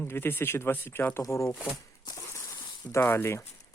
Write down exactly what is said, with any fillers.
дві тисячі двадцять п'ятого року. Далі.